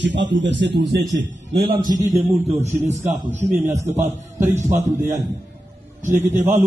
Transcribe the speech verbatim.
și patru, versetul zece. Noi l-am citit de multe ori și ne scapă. Și mie mi-a scăpat treizeci și patru de ani. Și de câteva luni